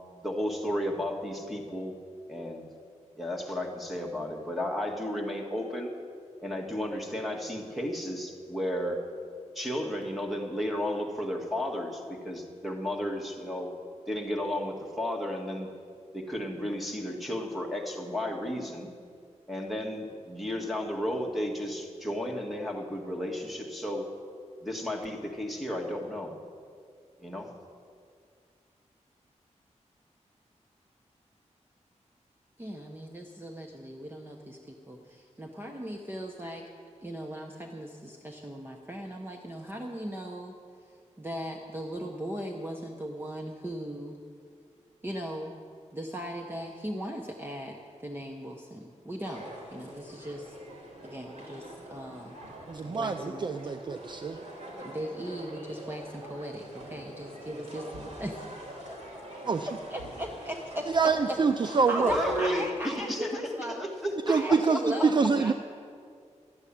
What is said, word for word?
the whole story about these people, and yeah, that's what I can say about it. But I, I do remain open, and I do understand. I've seen cases where children, you know, then later on look for their fathers because their mothers, you know, didn't get along with the father, and then they couldn't really see their children for X or Y reason. And then years down the road, they just join and they have a good relationship. So this might be the case here. I don't know, you know? Yeah, I mean, this is allegedly. We don't know these people. And a part of me feels like, you know, when I was having this discussion with my friend, I'm like, you know, how do we know that the little boy wasn't the one who, you know, decided that he wanted to add the name Wilson? We don't. You know, this is just, again, just, um... It was a minor. He can't make that decision. Big E, we just waxing poetic, okay? Just give us this one. Oh, shit. See, I ain't future so much. because, because, because, because